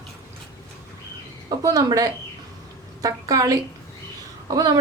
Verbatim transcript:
അപ്പോൾ നമ്മുടെ തക്കാളി അപ്പോൾ നമ്മുടെ